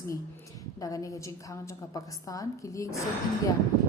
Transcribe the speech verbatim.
Daga nega jing khang chaka Pakistan, Kiling Sen India.